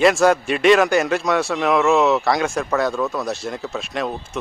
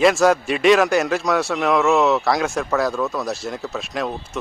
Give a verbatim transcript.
ಏನು ಸರ್ ದಿಢೀರ್ ಅಂತ ಎನ್ ರಾಜಮಸ್ವಾಮಿ ಅವರು ಕಾಂಗ್ರೆಸ್ ಸೇರ್ಪಡೆ ಆದರು ಅಂತ ಒಂದಷ್ಟು ಜನಕ್ಕೆ ಪ್ರಶ್ನೆ ಹುಟ್ಟಿತು